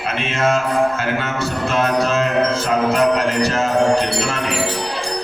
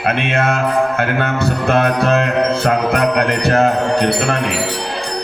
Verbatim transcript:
आणि या हरिनाम सप्ताहाच्या सांगता कलेच्या कीर्तनाने